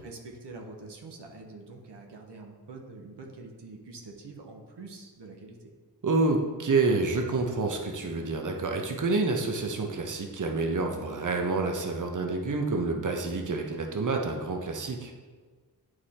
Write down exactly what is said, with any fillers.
Respecter la rotation, ça aide donc à garder un bonne une bonne qualité gustative en plus de la qualité. Ok, je comprends ce que tu veux dire, d'accord. Et tu connais une association classique qui améliore vraiment la saveur d'un légume, comme le basilic avec la tomate, un grand classique?